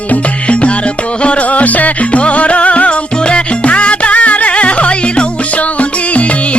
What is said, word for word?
তার পরশে